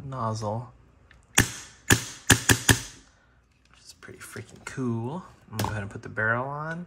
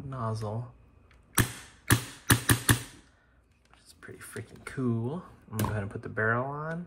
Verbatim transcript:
nozzle, which is pretty freaking cool. I'm gonna go ahead and put the barrel on.